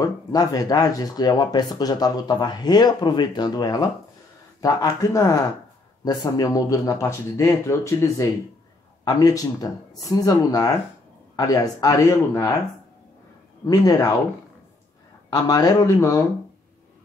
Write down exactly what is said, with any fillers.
Na verdade, é uma peça que eu já tava, eu tava reaproveitando ela, tá? Aqui na, nessa minha moldura na parte de dentro, eu utilizei a minha tinta cinza lunar, aliás, areia lunar, mineral, amarelo limão